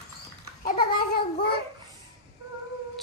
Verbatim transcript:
हे बघा सगळं